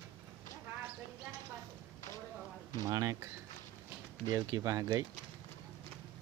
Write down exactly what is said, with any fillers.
માણેક દેવકી પાસે ગઈ